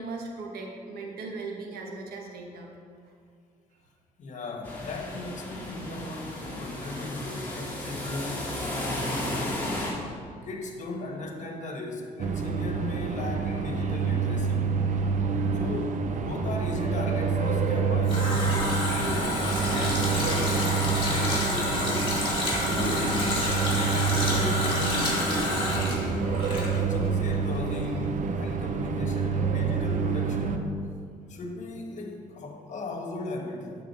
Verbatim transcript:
must protect mental well being as much as data. Yeah, that makes me think about parenting like children and adults. Kids don't understand the risk, and seniors may lack in digital literacy. So both are easy target for scammers. And parenting like teaching safe browsing and communication and digital protection should be like a household habit.